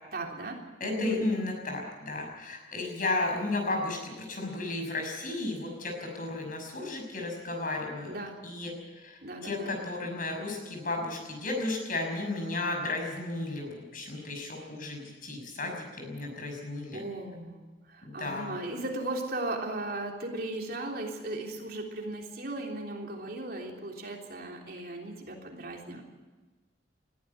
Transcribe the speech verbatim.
Так, да? Это именно так, да. Э, я у меня бабушки, причем, были и в России, вот те, которые на суржике разговаривают, Да. и те, Да-да-да. которые мои русские бабушки, дедушки, они меня дразнили. В общем-то, еще хуже детей в садике меня дразнили. О, Да. ага, из-за того, что, а, ты приезжала и с и суржик привносила, и на нём говорила, и, получается, и они тебя поддразнивали.